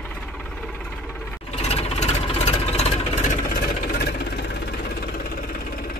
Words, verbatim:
(no speech)